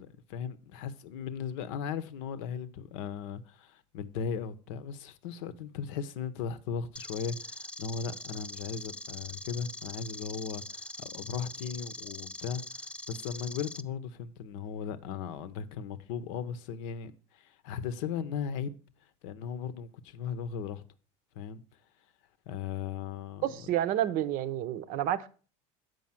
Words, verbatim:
فاهم؟ حاسس بالنسبة، انا عارف ان هو الاهالي بتبقى متضايقة وبتاع، بس في نفس الوقت انت بتحس ان انت تحت ضغط شوية، ان هو لا انا مش عايز ابقى كده، انا عايز اللي هو ابقى براحتي وبتاع. بس لما كبرت برضه فهمت ان هو لا، انا ده كان مطلوب اه، بس يعني هحتسبها انها عيب، لان هو برضه مكنتش الواحد واخد راحته. فاهم؟ بص آه. يعني انا ب... يعني انا معاك